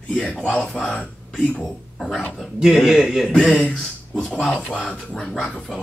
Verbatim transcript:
he had qualified people around him. Yeah, yeah, yeah. Biggs was qualified to run Rockefeller.